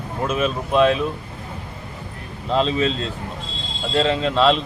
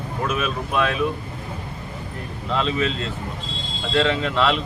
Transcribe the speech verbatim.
మూడు వేల రూపాయలు నాలుగు వేలు చేసినాం. అదే రంగా నాలుగు